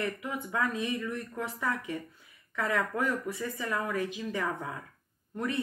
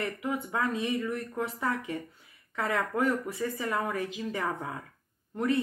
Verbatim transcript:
toți banii ei lui Costache, care apoi o pusese la un regim de avar. Muri